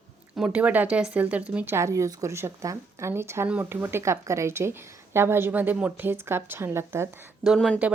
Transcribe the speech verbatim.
मोठे बटाटे असतील तर तुम्ही चार यूज करू शकता आणि छान मोठे मोठे काप करायचे। या भाजीमध्ये मोठेच काप छान लागतात। दोन मिनिटे